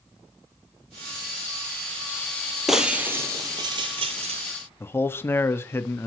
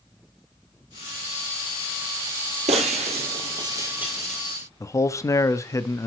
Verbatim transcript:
The whole snare is hidden